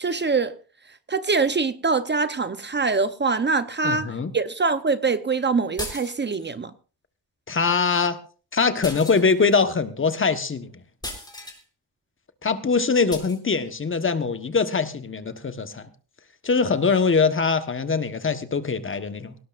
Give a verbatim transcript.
就是它既然是一道家常菜的话，那它嗯哼。也算会被归到某一个菜系里面吗？它它可能会被归到很多菜系里面，它不是那种很典型的在某一个菜系里面的特色菜，就是很多人会觉得它好像在哪个菜系都可以待着那种。